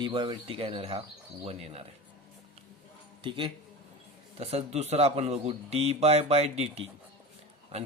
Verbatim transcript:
D बरोबर काय येणार, हा वन येणार आहे. ठीक आहे. तसंच दुसरा आपण बघू D bye bye D T.